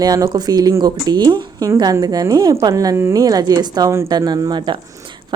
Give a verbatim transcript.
అని ఒక ఫీలింగ్ ఒకటి, ఇంకా అందుకని పనులన్నీ ఇలా చేస్తూ ఉంటాను అనమాట.